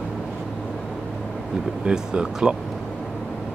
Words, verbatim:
with the clock